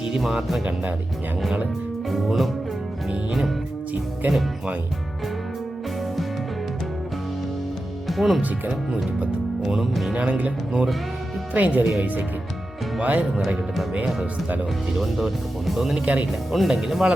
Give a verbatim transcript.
ചിരി മാത്രം കണ്ടാൽ മതി. ഞങ്ങൾ ഊണും മീനും ചിക്കനും വാങ്ങി. ഊണും ചിക്കനും നൂറ്റിപ്പത്ത്, ഊണും മീനാണെങ്കിലും നൂറ്. ഇത്രയും ചെറിയ പൈസയ്ക്ക് വയറ് നിറ കിട്ടുന്ന വേറൊരു സ്ഥലവും തിരുവനന്തപുരത്ത് ഉണ്ടോ എന്ന് എനിക്കറിയില്ല. ഉണ്ടെങ്കിലും വളരെ